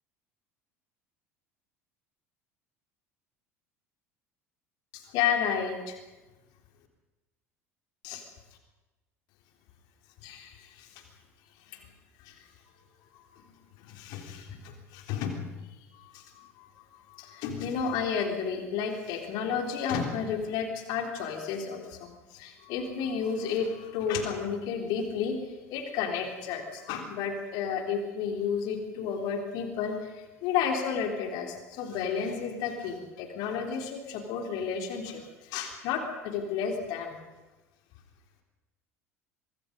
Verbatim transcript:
Yeah, right. You know, I agree. Like technology often reflects our choices also. If we use it to communicate deeply, it connects us. But uh, if we use it to avoid people, it isolated us. So balance is the key. Technology should support relationship, not replace them.